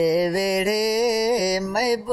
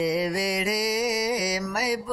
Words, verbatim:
वेड़े मैं